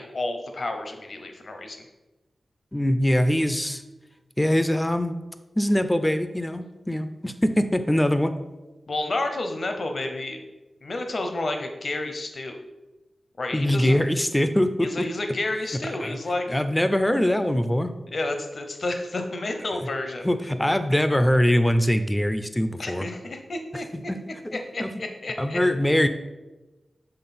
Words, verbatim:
all of the powers immediately for no reason. Mm, yeah, he's yeah, he's um he's a Nepo baby, you know, you know. Another one. Well, Naruto's a Nepo baby. Minato's more like a Gary Stu. Right? He just, Gary Stu. He's a, he's a Gary Stu. He's like I've never heard of that one before. Yeah, that's that's the, the male version. I've never heard anyone say Gary Stu before. I've, I've heard Mary